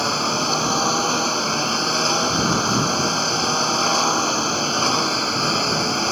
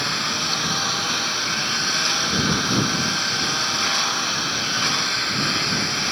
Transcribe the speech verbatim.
(no speech)